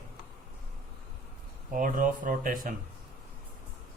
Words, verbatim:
order of rotation.